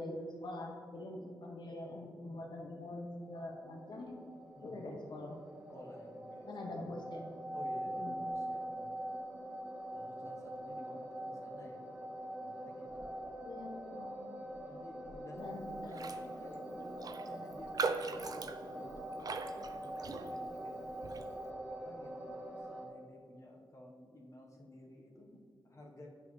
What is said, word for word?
dari sekolah. Jadi untuk pakai pembuatan email dan segala macam itu udah dari sekolah. Oh dari dari kan ada bosnya. Oh iya ada hmm. bosnya. Oh salah satunya di mana di sana ya. Menarik itu. Iya. Jadi udah. Dia punya akun email sendiri itu harga